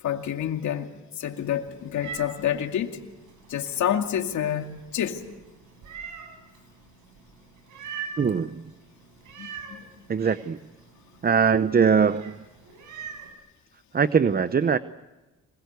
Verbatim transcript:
for giving them set to that guides of that it, it just sounds as a cheerful. Hmm, exactly. And uh, I can imagine.